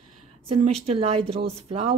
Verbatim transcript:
So dann möchte ich leider rose flower